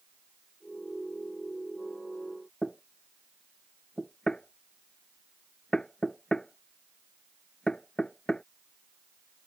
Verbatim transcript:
(no speech)